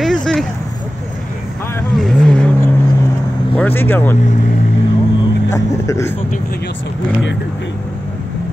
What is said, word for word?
Easy. Where's he going? I don't know. Fuck everything else over here.